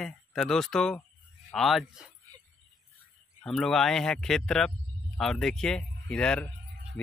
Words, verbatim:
तो दोस्तों आज हम लोग आए हैं खेत तरफ और देखिए इधर